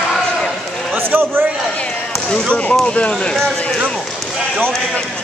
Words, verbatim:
Let's go, Bray. Move the ball down there. Dribble. Don't